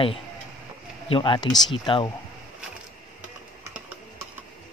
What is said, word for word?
yung ating sitaw.